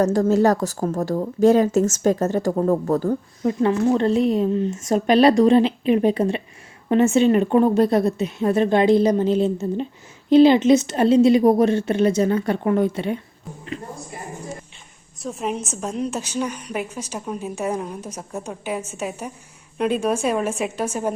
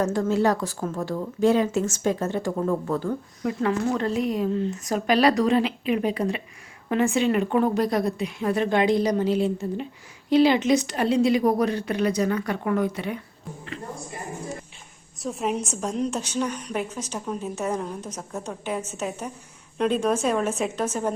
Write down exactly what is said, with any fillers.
ಒಂದು ಮಿಲ್ ಹಾಕಿಸ್ಕೊಬೋದು, ಬೇರೆ ಥಿಂಗ್ಸ್ ಬೇಕಾದರೆ ತೊಗೊಂಡು ಹೋಗ್ಬೋದು. ಬಟ್ ನಮ್ಮೂರಲ್ಲಿ ಸ್ವಲ್ಪ ಎಲ್ಲ ದೂರನೇ ಹೇಳ್ಬೇಕಂದ್ರೆ, ಒಂದೊಂದ್ಸರಿ ನಡ್ಕೊಂಡು ಹೋಗ್ಬೇಕಾಗತ್ತೆ. ಆದರೆ ಗಾಡಿ ಇಲ್ಲ ಮನೇಲಿ ಅಂತಂದರೆ ಇಲ್ಲೇ ಅಟ್ಲೀಸ್ಟ್ ಅಲ್ಲಿಂದ ಇಲ್ಲಿಗೆ ಹೋಗೋರು ಇರ್ತಾರಲ್ಲ, ಜನ ಕರ್ಕೊಂಡು ಹೋಗ್ತಾರೆ. ಸೊ ಫ್ರೆಂಡ್ಸ್, ಬಂದ ತಕ್ಷಣ ಬ್ರೇಕ್ಫಾಸ್ಟ್ ಹಾಕೊಂಡು ತಿಂತಾ ಇದ್ದೆ. ನನಗಂತೂ ಸಖತ್ ಹೊಟ್ಟೆ ಹಸಿತೈತೆ ನೋಡಿ. ದೋಸೆ ಒಳ್ಳೆ ಸೆಟ್ ದೋಸೆ ಬಂದು